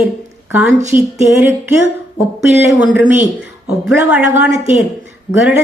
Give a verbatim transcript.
காஞ்சி தேருக்கு ஒப்பில்லை ஒன்றுமே. அவ்வளவு அழகான தேர். கருட